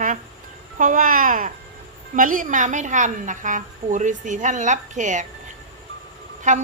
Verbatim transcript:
นะคะเพราะว่ามะลิมาไม่ทันนะคะปู่ฤาษีท่านรับแขก